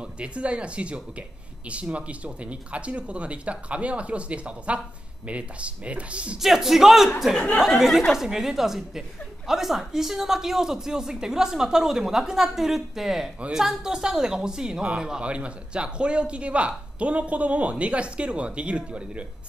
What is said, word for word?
絶大な支持を受け、石巻市長選に勝ち抜くことができた亀山博でしたとさ。めでたしめでたし。違う違うって何めでたしめでたしって。安倍さん、石巻要素強すぎて浦島太郎でもなくなってるって。ちゃんとしたのでが欲しいの俺は。わかりました。じゃあこれを聞けばどの子供も寝かしつけることができるって言われてる